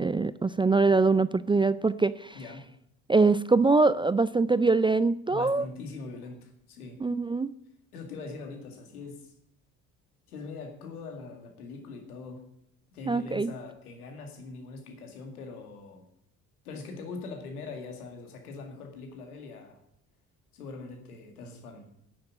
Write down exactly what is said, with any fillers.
eh, o sea, no le he dado una oportunidad porque Ya. es como bastante violento. Bastantísimo violento, sí. Ujú. Eso te iba a decir ahorita, o sea, sí es, sí es media cruda la, la película y todo. Y hay Ah, ok. violencia de ganas sin ninguna explicación, pero, pero es que te gusta la primera y ya sabes, o sea, que es la mejor película de él, ya seguramente te, te haces fan.